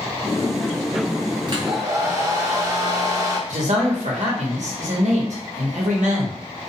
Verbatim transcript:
Desire for happiness is innate in every man.